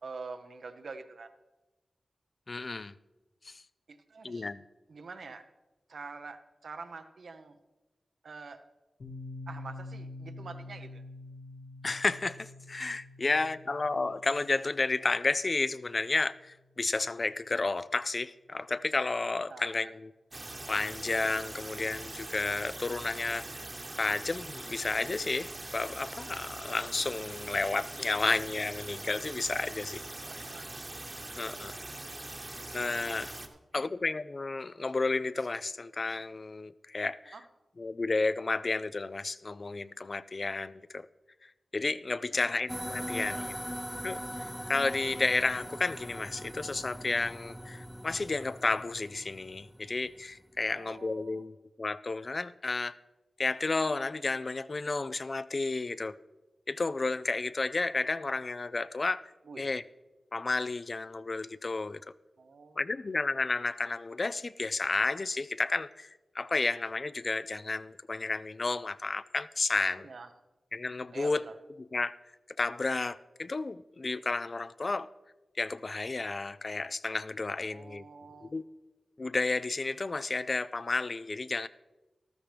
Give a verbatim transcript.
eee, meninggal juga gitu kan. Mhm. Itu tuh Iya. gimana ya, cara cara mati yang, eee, "Ah, masa sih gitu matinya?" Gitu. Ya, kalau kalau jatuh dari tangga sih sebenarnya bisa sampai geger otak sih, eee, tapi kalau tangganya Nah. panjang, kemudian juga turunannya tajam, bisa aja sih, ba apa, langsung lewat nyawanya meninggal sih bisa aja sih. Wah. Heeh. Nah, aku tuh pengen ngobrolin itu Mas, tentang kayak, Hah? eee, budaya kematian itu loh Mas, ngomongin kematian gitu. Jadi ngebicarain kematian gitu. Itu kalau di daerah aku kan gini Mas, itu sesuatu yang masih dianggap tabu sih di sini. Jadi kayak ngobrolin sesuatu misalkan, eee, "Hati-hati loh, nanti jangan banyak minum, bisa mati," gitu. Itu obrolan kayak gitu aja kadang orang yang agak tua, Wih. "Eh, pamali, jangan ngobrol gitu," gitu. Oh. Padahal di kalangan anak-anak muda sih biasa aja sih, kita kan, apa ya, namanya juga jangan kebanyakan minum atau apa kan pesan. Iya. Jangan Iya, ngebut, bener. nanti bisa ketabrak. Itu di kalangan orang tua dianggap bahaya, kayak setengah ngedoain gitu. Jadi Oh. budaya di sini tuh masih ada pamali, jadi jangan